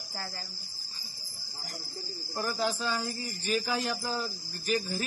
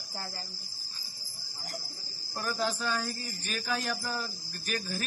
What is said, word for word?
परत असं आहे की जे काही आपलं जे घरी